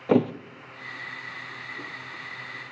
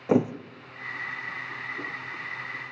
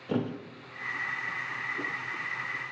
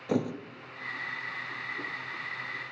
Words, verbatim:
(no speech)